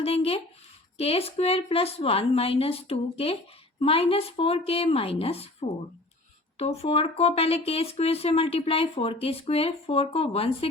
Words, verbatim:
देंगे के square plus one minus two के माइनस फोर के माइनस फोर। तो फोर को पहले के स्क्वायर से मल्टीप्लाई, फोर के स्क्वायर, फोर को वन से